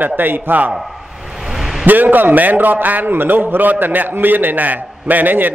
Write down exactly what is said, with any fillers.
tây phong dương còn men rót ăn mà nút rót tận nẹt miên này nè mẹ này